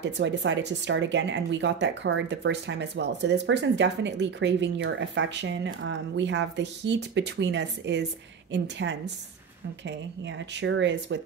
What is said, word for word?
So I decided to start again, and we got that card the first time as well. So this person's definitely craving your affection. Um, we have the heat between us is intense. Okay, yeah, it sure is with